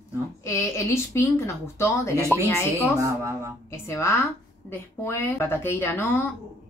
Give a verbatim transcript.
¿no? Eh, el Lish Pink nos gustó, de la línea Ecos. Sí, va, va, va. Ese va. Después, Pataqueira no.